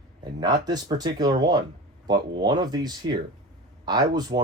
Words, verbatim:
and not this particular one, but one of these here, I was one